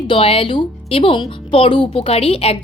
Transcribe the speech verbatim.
দয়ালু এবং পরোপকারী এক